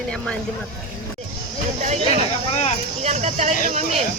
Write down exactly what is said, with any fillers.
ಅಮ್ಮ ಅಂದಿ ಮತ್ತೆ ಈಗ ಅನ್ಕ ತಳಗಿನ ಮಮ್ಮಿ